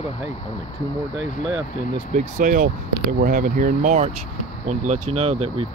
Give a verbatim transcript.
Hey, only two more days left in this big sale that we're having here in March. Wanted to let you know that we've